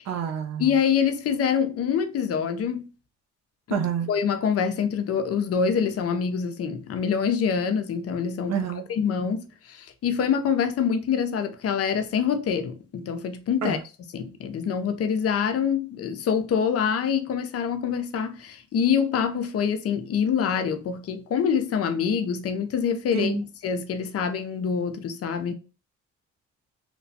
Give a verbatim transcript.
E Ah, aí eles fizeram um episódio, aham, foi uma conversa entre do os dois, eles são amigos, assim, há milhões de anos, então eles são aham, quase irmãos. E foi uma conversa muito engraçada, porque ela era sem roteiro, então foi tipo um hã, teste, assim. Eles não roteirizaram, eh, soltou lá e começaram a conversar. E o papo foi, assim, hilário, porque como eles são amigos, tem muitas sim. referências que eles sabem um do outro, sabe?